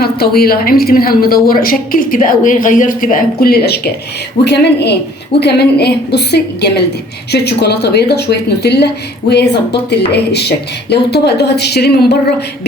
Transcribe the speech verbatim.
الطويله، عملت منها المدوره، شكلت بقى وايه، غيرت بقى بكل الاشكال. وكمان ايه وكمان ايه بصي الجمال ده، شويه شوكولاته بيضه، شويه نوتيلا، وايه ظبطت الايه الشكل. لو الطبق ده هتشتريه من بره